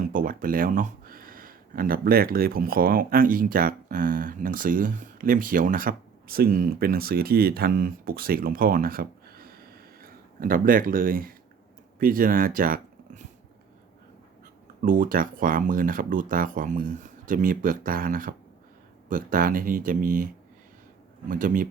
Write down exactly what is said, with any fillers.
ประวัติไปแล้วเนาะอันดับแรกเลยผมขออ้างอิงจากหนังสือเล่มเขียวนะครับซึ่งเป็นหนังสือที่ท่านปลุกเสกหลวงพ่อนะครับอันดับแรกเลยพิจารณาจากดูจากขวามือนะครับดูตาขวามือจะมีเปลือกตานะครับเปลือกตาในนี้จะมีมันจะมี